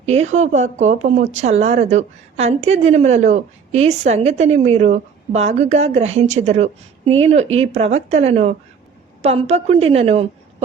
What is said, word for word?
యెహోవా కోపము చల్లారదు. అంత్యదినములలో ఈ సంగతిని మీరు బాగుగా గ్రహించెదరు. నేను ఈ ప్రవక్తలను పంపకుండినను